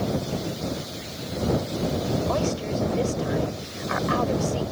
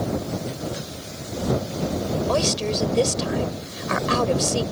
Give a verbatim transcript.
Oysters at this time are out of season.